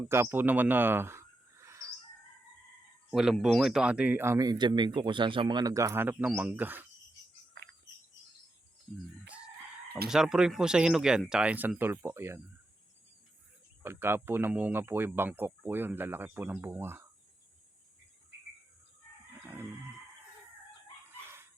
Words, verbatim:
Pagka po naman na walang bunga ito ating aming Indian mango kung saan sa mga naghahanap ng mangga. Hmm. Masarap po rin po sa hinog yan, tsaka yung santol po yan. Pagka po namunga po yung Bangkok po yun, lalaki po ng bunga.